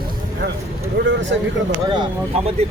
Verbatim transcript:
road व्यवस्था